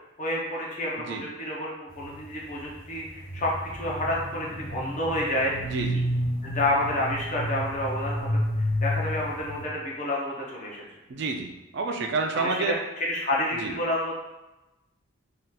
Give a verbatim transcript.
হয়ে পড়েছি আমরা প্রযুক্তির উপর, কোনোদিন যদি প্রযুক্তি সবকিছু হঠাৎ করে যদি বন্ধ হয়ে যায়, জি জি যা আমাদের আবিষ্কার, যা আমাদের অবদান হবে, দেখা যাবে আমাদের মধ্যে একটা বিকলাঙ্গতা চলে এসেছে। জি জি অবশ্যই, কারণ সমাজে সেটা শারীরিক বিকলাঙ্গতা